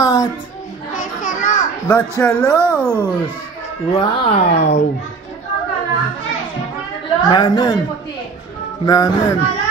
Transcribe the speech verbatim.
את? בת שלוש. וואו. מעניין. מעניין.